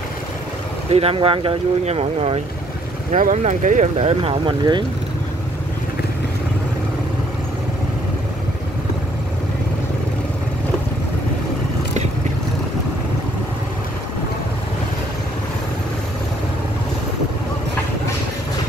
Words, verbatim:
Đi tham quan cho vui nha mọi người. Nhớ bấm đăng ký để ủng hộ mình với.